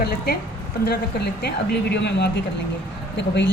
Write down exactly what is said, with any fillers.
कर लेते हैं, पंद्रह तक कर लेते हैं, अगली वीडियो में हम आगे कर लेंगे। देखो भाई